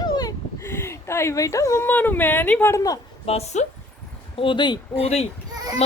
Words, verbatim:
ਓਏ ਢਾਈ ਬੈਠਾ ਮੰਮਾ ਨੂੰ ਮੈਂ ਨਹੀਂ ਫੜਨਾ ਬਸ ਉਦੋਂ ਹੀ ਉਦੋਂ ਹੀ